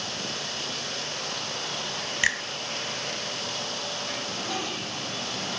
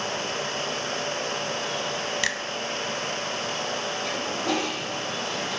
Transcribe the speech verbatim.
(no speech)